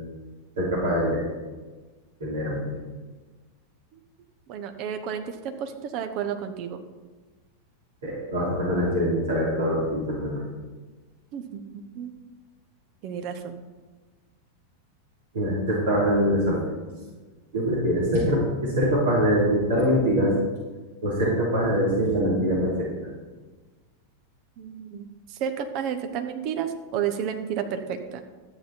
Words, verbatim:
ser capaz de tener ambición. Bueno, el cuarenta y siete por ciento está de acuerdo contigo. Eh, las personas quieren saber todo lo que dicen. Tienes razón. Mira, yo estaba hablando de eso. Yo prefiero ser, cap- ser capaz de detectar mentiras o ser capaz de decir la mentira perfecta. Ser capaz de detectar mentiras o decir la mentira perfecta.